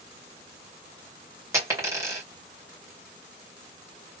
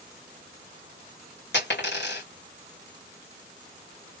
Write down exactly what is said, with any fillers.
(no speech)